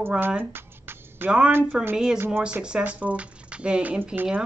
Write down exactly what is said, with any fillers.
run. Yarn for me is more successful than N P M.